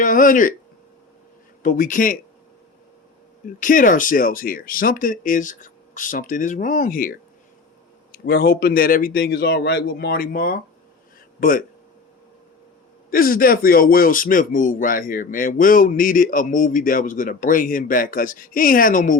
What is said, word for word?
a hundred. But we can't kid ourselves here. Something is something is wrong here. We're hoping that everything is all right with Marty Marr, but this is definitely a Will Smith move right here, man. Will needed a movie that was gonna bring him back, because he ain't had no movie.